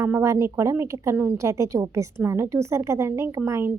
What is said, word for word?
అమ్మవారిని కూడా మీకు ఇక్కడ నుంచి అయితే చూపిస్తున్నాను. చూసారు కదండి, ఇంకా మా ఇంటి